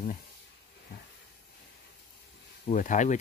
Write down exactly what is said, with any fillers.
này, vừa thái vừa